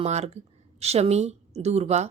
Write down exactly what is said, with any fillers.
मार्ग शमी दूरवा